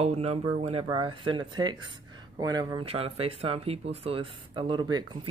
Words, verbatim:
old number whenever I send a text or whenever I'm trying to FaceTime people, so it's a little bit confusing.